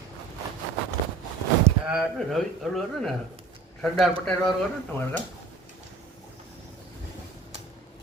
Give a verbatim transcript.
ઓલું હતું ને સરદાર પટેલ વાળું હતું ને તમારે કામ